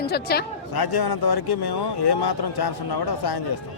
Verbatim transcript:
సాధ్యమైనంత వరకు మేము ఏ మాత్రం ఛాన్స్ ఉన్నా కూడా సాయం చేస్తాం.